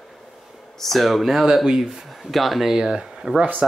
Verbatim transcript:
So now that we've gotten a, uh, a rough size